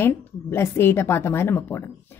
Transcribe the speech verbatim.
nine plus eight பார்த்த மாதிரி நம்ம போடணும்.